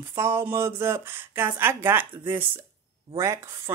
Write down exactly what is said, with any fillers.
fall mugs up. Guys, I got this rack from